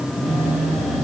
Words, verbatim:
(no speech)